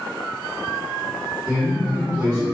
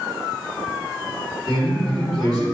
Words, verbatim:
In many places